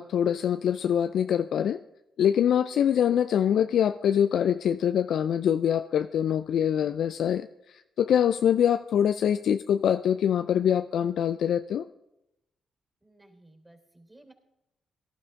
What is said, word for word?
थोड़ा-सा मतलब शुरुआत नहीं कर पा रहे। लेकिन मैं आपसे ये भी जानना चाहूँगा कि आपका जो कार्यक्षेत्र का काम है, जो भी आप करते हो नौकरी या व्य व्यवसाय, तो क्या उसमें भी आप थोड़ा-सा इस चीज़ को पाते हो कि वहाँ पर भी आप काम टालते रहते हो? नहीं, बस ये मैं